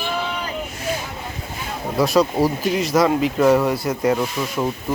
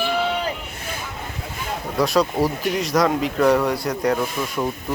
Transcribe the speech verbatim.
দর্শক উনত্রিশ ধান বিক্রয় হয়েছে তেরোশো সত্তর।